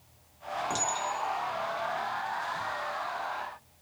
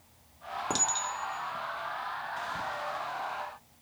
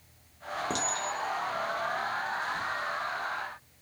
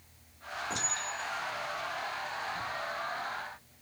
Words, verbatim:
(no speech)